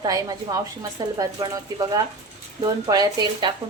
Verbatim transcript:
ताई माझी मावशी मसाला भात बनवती बघा. दोन पळ्या तेल टाकून